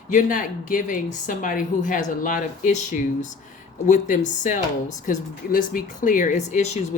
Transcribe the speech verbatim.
You're not giving somebody who has a lot of issues with themselves, because let's be clear, it's issues with